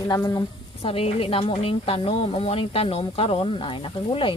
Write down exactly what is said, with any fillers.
naman ng sarili namo ning tanom, amo ning tanom karon ay nakagulay